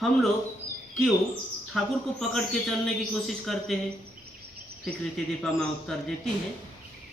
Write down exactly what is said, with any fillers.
हम लोग क्यों ठाकुर को पकड़ के चलने की कोशिश करते हैं? फिक्र थी दीपा माँ उत्तर देती है,